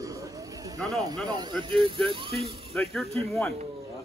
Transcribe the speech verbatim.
No, no, no, no. If you, the team, like your team won.